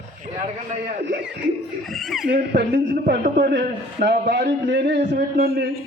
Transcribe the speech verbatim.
నేను పండించిన పంటతోనే నా భార్యకి నేనే వేసి పెట్టినండి.